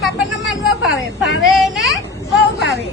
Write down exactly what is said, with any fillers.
બાપાના માનવા ભાવે ભાવે ને બહુ ભાવે.